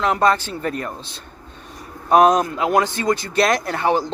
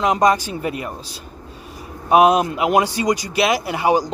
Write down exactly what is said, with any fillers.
unboxing videos. Um, I want to see what you get and how it looks.